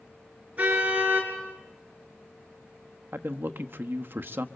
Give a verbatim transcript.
I've been looking for you for some